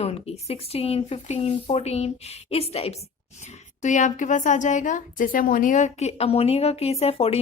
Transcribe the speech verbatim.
उनकी sixteen, fifteen, fourteen इस types. तो ये आपके पास आ जाएगा। जैसे अमोनिया का अमोनिया का केस है फोर्टीन